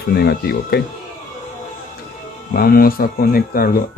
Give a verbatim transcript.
su negativo, ¿ok? Vamos a conectarlo